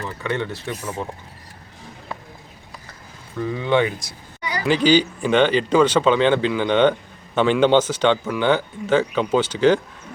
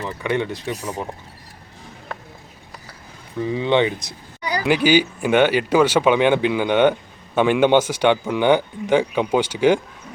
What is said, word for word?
நம்ம கடையில் டிஸ்ப்ளே பண்ண போகிறோம். ஃபுல்லாகிடுச்சு. இன்றைக்கி இந்த எட்டு வருஷம் பழமையான பின்னில் நம்ம இந்த மாதம் ஸ்டார்ட் பண்ண இந்த கம்போஸ்ட்டுக்கு